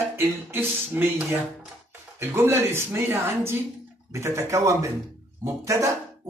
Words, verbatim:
الاسمية. الجملة الاسمية عندي بتتكون من مبتدأ